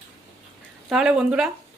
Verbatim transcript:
তাহলে বন্ধুরা